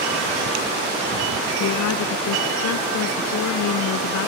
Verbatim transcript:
Gerade das letzte, das vornehmen, was